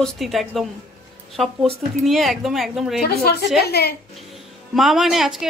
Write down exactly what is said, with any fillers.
প্রস্তুত একদম সব প্রস্তুতি নিয়ে একদম একদম রেডি হচ্ছে মা। মানে আজকে